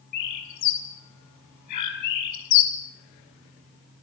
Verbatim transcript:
(no speech)